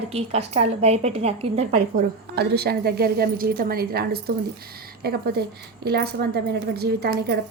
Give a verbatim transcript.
వారికి కష్టాలు భయపెట్టిన కిందకి పడిపోరు. అదృష్టాన్ని దగ్గరగా మీ జీవితం అనేది రాణిస్తూ ఉంది. లేకపోతే విలాసవంతమైనటువంటి జీవితాన్ని గడప